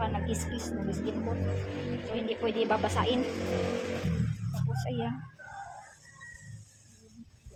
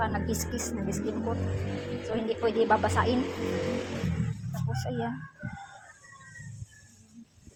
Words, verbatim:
Nag-kiss-kiss, nag-skip-kot. So, hindi pwede babasain. Tapos, ayan.